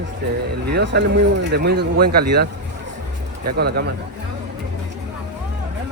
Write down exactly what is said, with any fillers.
Este, el video sale muy, de muy buena calidad, ya con la cámara.